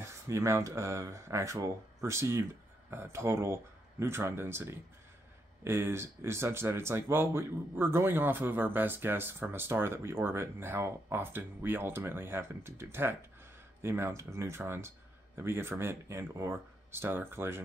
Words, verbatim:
the amount of actual perceived uh, total neutron density is is such that it's like, well, we, we're going off of our best guess from a star that we orbit and how often we ultimately happen to detect the amount of neutrons that we get from it and or stellar collision.